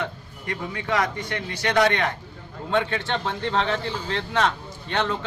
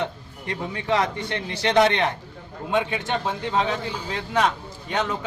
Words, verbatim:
ही भूमिका अतिशय निषेधार्ह आहे। उमरखेडच्या बंदी भागातील वेदना या लोक